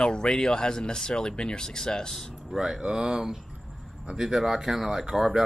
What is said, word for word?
know, radio hasn't necessarily been your success? Right. Um, I think that I kind of like carved out